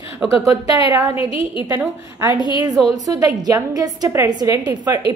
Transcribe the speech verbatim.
ఒక కొత్త ఎరా అనేది ఇతను. And he is also the youngest president if